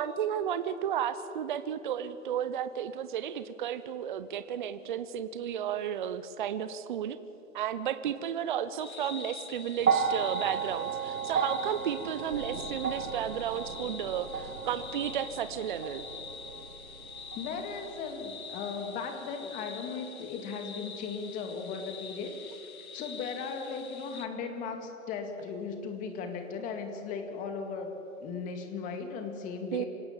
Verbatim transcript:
one thing I wanted to ask you that you told told that it was very difficult to uh, get an entrance into your uh, kind of school, and but people were also from less privileged uh, backgrounds. So how come people from less privileged backgrounds could uh, compete at such a level? Whereas um, uh, back then, I don't know if it has been changed uh, over the period. So there are like, you know, one hundred marks test used to be conducted, and it's like all over nationwide on same day.